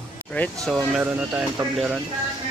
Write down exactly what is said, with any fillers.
Right, so meron na tayong tableran.